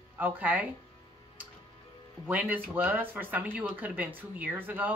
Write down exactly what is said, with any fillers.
okay? When this was, for some of you, it could have been two years ago.